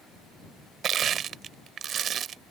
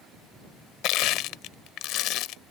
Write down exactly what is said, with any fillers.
(no speech)